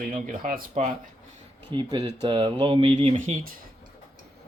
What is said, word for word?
so you don't get a hot spot. Keep it at uh, low medium heat.